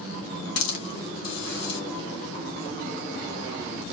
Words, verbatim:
(no speech)